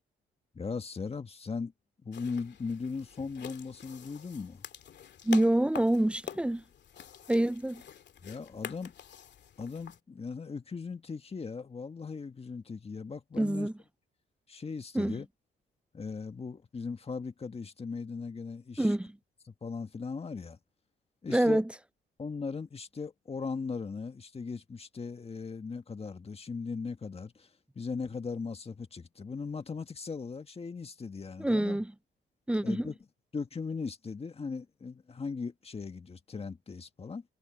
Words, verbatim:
Ya Serap, sen bugün mü- müdürün son bombasını duydun mu? Yo, ne olmuş ki? Hayırdır? Ya adam adam yani öküzün teki ya. Vallahi öküzün teki ya. Bak benden Zı- şey Hı, istedi. Ee, bu bizim fabrikada işte meydana gelen iş hı. falan filan var ya. İşte Evet. onların işte oranlarını, işte geçmişte e, ne kadardı, şimdi ne kadar, bize ne kadar masrafı çıktı. Bunun matematiksel olarak şeyini istedi yani, tamam Hı, mı? hı, E, hı. dök- dökümünü istedi. Hani e, hangi şeye gidiyoruz, trenddeyiz falan.